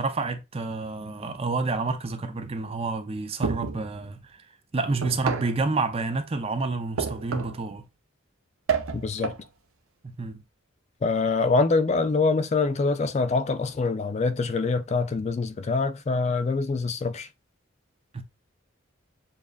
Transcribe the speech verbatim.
رفعت آه، قواضي على مارك زوكربيرج ان هو بيسرب آه، لا مش بيسرب، بيجمع بيانات العملاء والمستخدمين بتوعه. بالظبط. مهم. ف... وعندك بقى اللي هو مثلا انت دلوقتي اصلا هتعطل اصلا العمليه التشغيليه بتاعه البيزنس بتاعك، فده بيزنس ديسربشن.